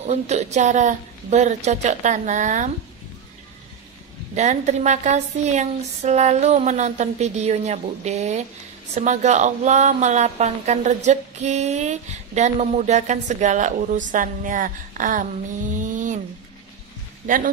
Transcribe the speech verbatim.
untuk cara bercocok tanam. Dan terima kasih yang selalu menonton videonya Bude. Semoga Allah melapangkan rezeki dan memudahkan segala urusannya. Amin. Dan